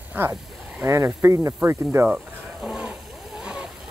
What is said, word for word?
God, man, they're feeding the freaking ducks.